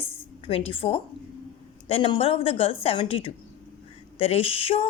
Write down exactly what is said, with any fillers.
twenty-four. The number of the girls seventy-two. The ratio